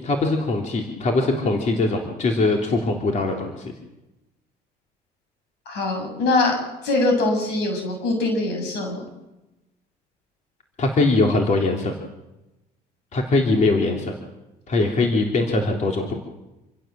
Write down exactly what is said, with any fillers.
它不是空气，它不是空气这种就是触碰不到的东西。好，那这个东西有什么固定的颜色吗？它可以有很多颜色，它可以没有颜色，它也可以变成很多种